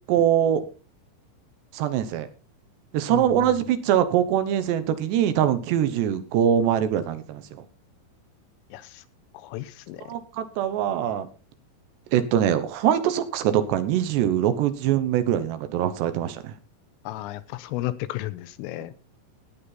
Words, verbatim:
校さんねん生。で、その同じピッチャーが高校にねん生の時に多分きゅうじゅうごマイルぐらい投げてたんですよ。いや、すごいっすね。その方は、えっとね、ホワイトソックスかどっかににじゅうろく巡目ぐらいでなんかドラフトされてましたね。ああ、やっぱそうなってくるんですね。